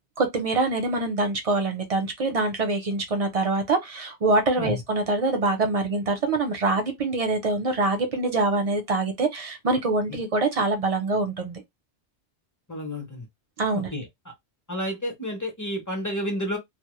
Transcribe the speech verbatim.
కొత్తిమీర అనేది మనం దంచుకోవాలండి. దంచుకొని దాంట్లో వేగించుకున్న తర్వాత వాటర్ హ్మ్. వేసుకున్న తర్వాత అది బాగా మరిగిన తర్వాత మనం రాగి పిండి ఏదైతే ఉందో రాగి పిండి జావ అనేది తాగితే మనకి హ్మ్. ఒంటికి కూడా చాలా బలంగా ఉంటుంది. బలంగా ఉంటుంది. ఓకే. అవునండి. అ అలా అయితే మీ అంటే ఈ పండగ విందులో